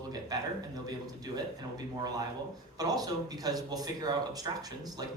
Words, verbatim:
will get better and they'll be able to do it and it will be more reliable, but also because we'll figure out abstractions like